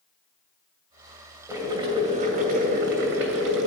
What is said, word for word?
(no speech)